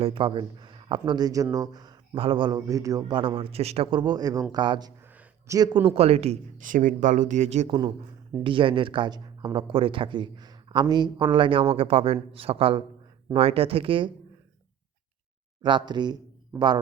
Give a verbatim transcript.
পাবেন। আপনাদের জন্য ভালো ভালো ভিডিও বানাবার চেষ্টা করব এবং কাজ যে কোনো কোয়ালিটি সিমেন্ট বালু দিয়ে যে কোনো ডিজাইনের কাজ আমরা করে থাকি। আমি অনলাইনে আমাকে পাবেন সকাল নয়টা থেকে রাত্রি বারোটা।